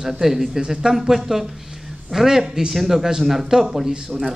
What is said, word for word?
satélites, están puestos R E P diciendo que hay una Artópolis, una